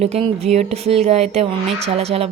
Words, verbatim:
Looking beautiful గా అయితే ఉన్నాయి. చాలా చాలా